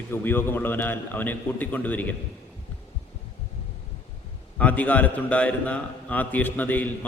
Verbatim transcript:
ഉപയോഗമുള്ളവനാൽ അവനെ കൂട്ടിക്കൊണ്ടുവരിക. ആദ്യകാലത്തുണ്ടായിരുന്ന ആ തീഷ്ണതയിൽ